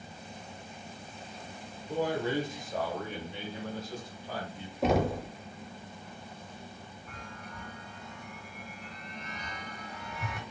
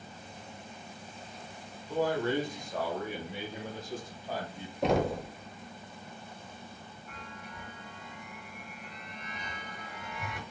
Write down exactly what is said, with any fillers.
So I raised his salary and made him an assistant timekeeper.